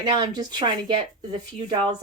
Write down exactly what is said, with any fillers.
Now I'm just trying to get the few dolls